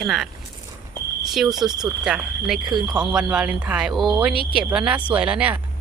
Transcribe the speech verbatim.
ขนาดชิลสุดๆจ้ะในคืนของวันวาเลนไทน์โอ้ยนี่เก็บแล้วน่าสวยแล้วเนี่ย